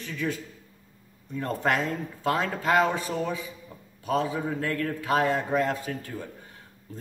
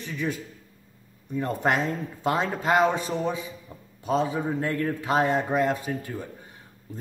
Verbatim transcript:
to just, you know, find, find a power source, a positive and negative tie our graphs into it.